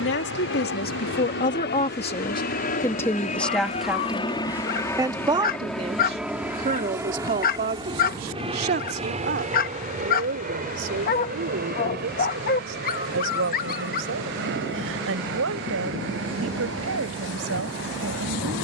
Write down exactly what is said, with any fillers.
nasty business before other officers, continued the staff captain. And Bogdanich, Colonel was called Bogdanich, shuts you up. So really as well as himself. And one day he prepared himself